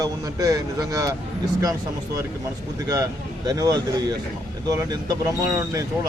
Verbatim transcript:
ఉందంటే నిజంగా ఇస్కాన్ సంస్థ వారికి మనస్ఫూర్తిగా ధన్యవాదాలు తెలియజేస్తున్నాం. ఎందువల్లంటే ఇంత బ్రహ్మాండం నేను చూడ